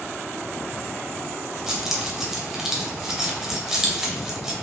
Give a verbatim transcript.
(no speech)